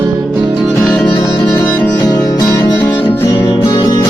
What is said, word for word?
(no speech)